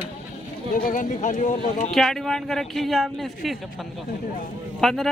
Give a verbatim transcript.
क्या डिमांड कर रखी है आपने इसकी? पंद्रह पंद्रह